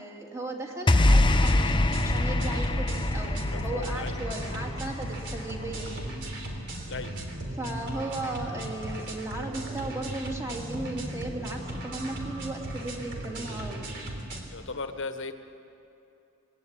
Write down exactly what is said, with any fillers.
هو دخل عشان يرجع يكتب من الأول، هو قعد شوية، قعد سنة تدريبية. أيوة. فهو العربي بتاعه برضه مش عايزينه ينساه، بالعكس فهم طول الوقت في البيت بيتكلموا عربي. يعتبر ده زي